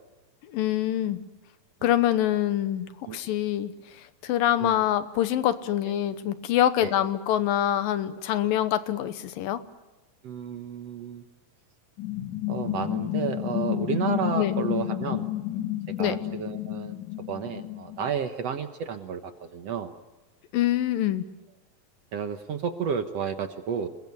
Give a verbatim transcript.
음. 그러면은 혹시 네. 드라마 보신 것 중에 좀 기억에 네. 남거나 한 장면 같은 거 있으세요? 음. 어 많은데 어 우리나라 네. 걸로 하면 제가 네. 최근 저번에 어 나의 해방일지라는 걸 봤거든요. 음음. 제가 그 손석구를 좋아해 가지고